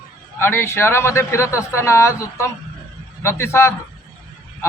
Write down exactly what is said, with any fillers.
आणि शहरामध्ये फिरत असताना आज उत्तम प्रतिसाद